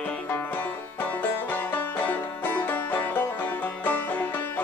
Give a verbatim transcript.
(no speech)